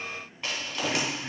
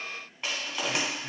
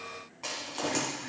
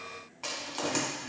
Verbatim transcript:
(no speech)